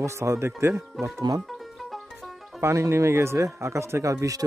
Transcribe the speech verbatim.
অবস্থা দেখতে বর্তমান পানি নেমে গেছে আকাশ থেকে আর বৃষ্টি